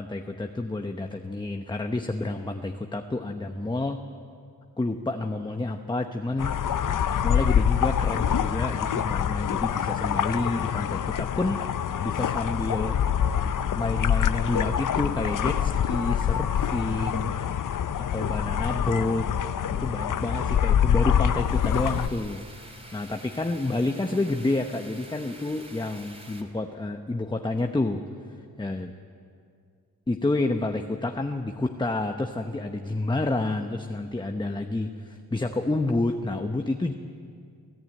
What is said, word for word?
Pantai Kuta tuh boleh datengin karena di seberang Pantai Kuta tuh ada mall. Aku lupa nama mallnya apa, cuman mallnya gede juga, keren juga gitu. Jadi bisa sembali di Pantai Kuta pun bisa sambil main-main yang gila gitu kayak jet ski, surfing, atau banana boat. Itu banyak banget sih kayak itu, baru Pantai Kuta doang tuh. Nah tapi kan Bali kan sebenarnya gede ya Kak, jadi kan itu yang ibu kota, uh, ibu kotanya tuh ya, itu ini Pantai Kuta kan di Kuta, terus nanti ada Jimbaran, terus nanti ada lagi bisa ke Ubud. Nah Ubud itu